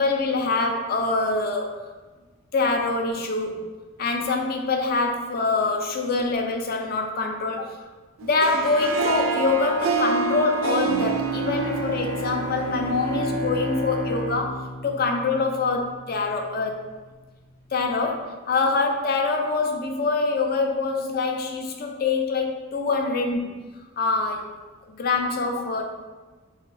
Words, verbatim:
People will have a thyroid issue, and some people have uh, sugar levels are not controlled. They are going for yoga to control all that. Even for example, my mom is going for yoga to control of her thyroid. Uh, thyroid. Uh, her thyroid was before yoga, it was like she used to take like two hundred uh, grams of uh,